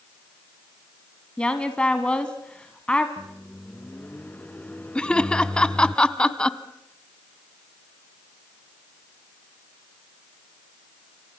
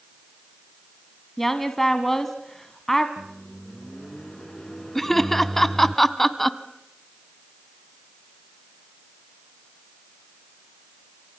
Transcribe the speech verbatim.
Young as I was, I